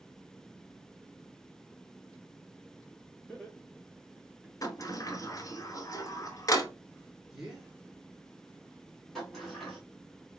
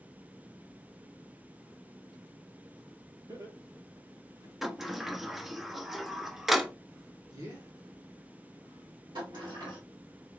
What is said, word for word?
Yeah.